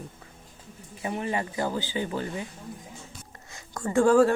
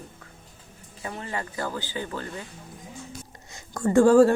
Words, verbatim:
কেমন লাগছে অবশ্যই বলবে। গুড্ডু বাবা